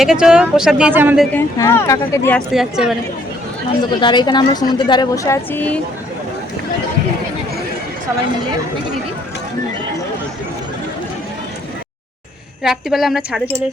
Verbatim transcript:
দেখেছো প্রসাদ দিয়েছে আমাদেরকে। হ্যাঁ কাকাকে দিয়ে আসতে যাচ্ছে এবারে বন্ধ করতে। আর এখানে আমরা সমুদ্রের ধারে বসে আছি সবাই মিলে। রাত্রিবেলা আমরা ছাদে চলে